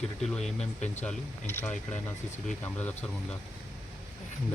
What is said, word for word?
సెక్యూరిటీలో ఏమేమి పెంచాలి, ఇంకా ఎక్కడైనా సీసీటీవీ కెమెరాస్ అబ్సర్వ్ ఉందా?